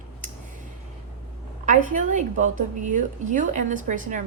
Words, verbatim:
I feel like both of you, you and this person are